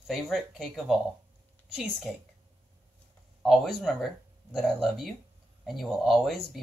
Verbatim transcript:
Favorite cake of all? Cheesecake. Always remember that I love you, and you will always be